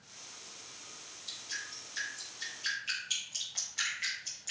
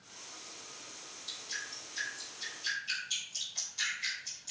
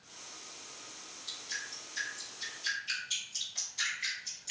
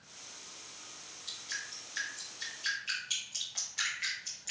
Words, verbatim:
(no speech)